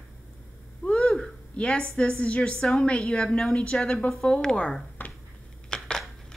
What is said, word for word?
Woo! Yes, this is your soulmate. You have known each other before.